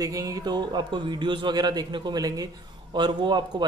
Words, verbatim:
देखेंगे तो आपको वीडियोस वगैरह देखने को मिलेंगे और वो आपको